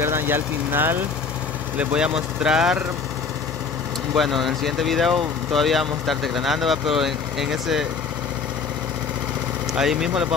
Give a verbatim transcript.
Ya al final les voy a mostrar, bueno, en el siguiente video todavía vamos a estar desgranando, pero en, en ese, ahí mismo les voy a